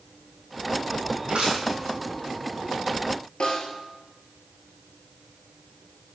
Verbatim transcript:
(no speech)